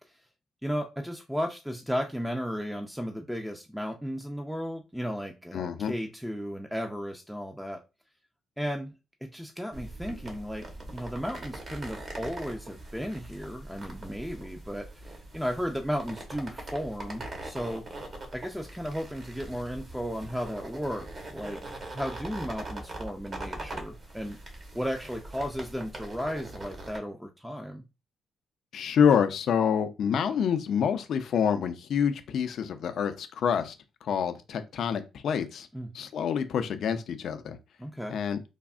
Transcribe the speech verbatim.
You know, I just watched this documentary on some of the biggest mountains in the world, you know, like uh, Mhm. K two and Everest and all that. And it just got me thinking, like, you know, the mountains couldn't have always have been here. I mean, maybe, but, you know, I've heard that mountains do form. So I guess I was kind of hoping to get more info on how that works. Like, how do mountains form in nature? And what actually causes them to rise like that over time? Sure. So mountains mostly form when huge pieces of the Earth's crust, called tectonic plates, Mm, slowly push against each other. okay. And